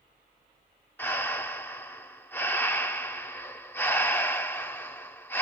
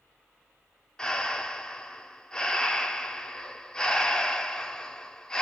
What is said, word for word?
(no speech)